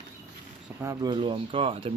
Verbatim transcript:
สภาพโดยรวมก็อาจจะ